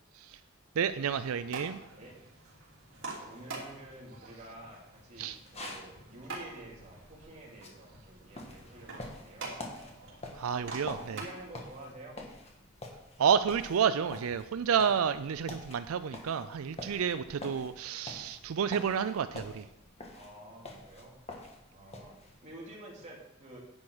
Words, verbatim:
네, 안녕하세요, 이님. 네. 오늘은 우리가 같이 요리에 대해서, 쿠킹에 대해서 얘기해보려고 하는데요. 아, 요리요? 네. 요리하는 거 좋아하세요? 아, 저 요리 좋아하죠. 이제 혼자 있는 시간이 좀 많다 보니까 한 일주일에 못해도 두 번, 세 번을 하는 것 같아요, 요리. 아, 그래요? 아, 근데 요즘은 진짜 그